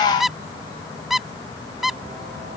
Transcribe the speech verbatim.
(no speech)